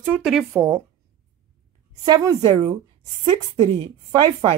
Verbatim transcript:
two three four seven zero six three five five.